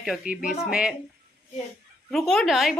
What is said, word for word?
क्योंकि बीच में रुको ना